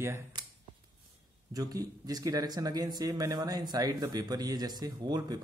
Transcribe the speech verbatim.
है जो कि जिसकी डायरेक्शन अगेन सेम मैंने माना इनसाइड द पेपर, ये जैसे होल पेपर